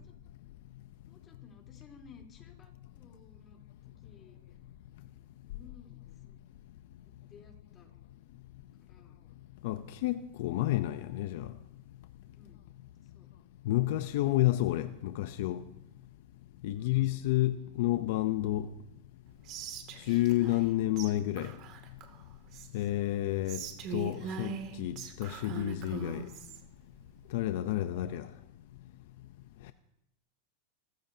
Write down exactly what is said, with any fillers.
ちょっともうちょっとね、私がね中学校の時に出会ったから。あ、結構前なんやね、じゃあ。うん、そう昔を思い出そう。俺昔をイギリスのバンド十何年前ぐらい。えーっとさっき言ったシリーズ以外誰だ誰だ誰だ